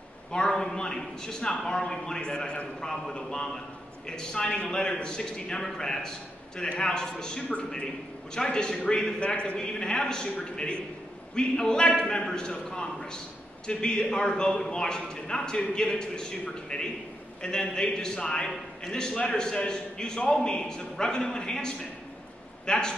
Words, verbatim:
Borrowing money. It's just not borrowing money that I have a problem with Obama. It's signing a letter with sixty Democrats to the House to a super committee, which I disagree. The fact that we even have a super committee, we elect members of Congress to be our vote in Washington, not to give it to a super committee, and then they decide. And this letter says, use all means of revenue enhancement. That's